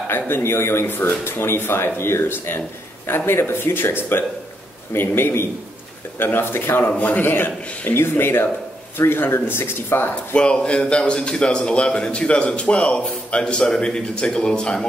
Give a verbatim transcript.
I've been yo-yoing for twenty-five years, and I've made up a few tricks, but I mean, maybe enough to count on one hand. And you've made up three hundred sixty-five. Well, and that was in two thousand eleven. In two thousand twelve, I decided I needed to take a little time